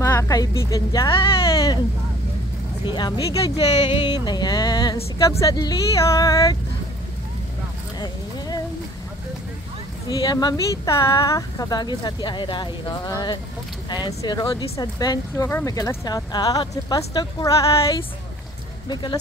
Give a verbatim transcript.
Mga kaibigan dyan, si Amiga Jane, ayan, si Cubs at Leort, ayan, si Mamita, kabagi sa Ati Ira, yun, ayan, si Rody's Adventure, may gala shout out, si Pastor Christ, may gala